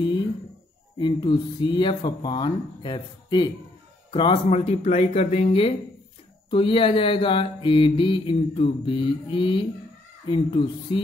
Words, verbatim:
into C F upon F A, cross multiply कर देंगे तो ये आ जाएगा A D into B E into C